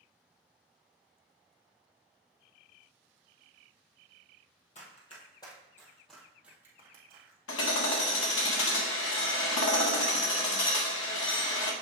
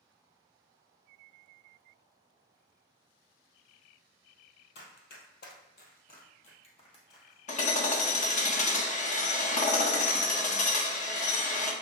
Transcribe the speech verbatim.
(no speech)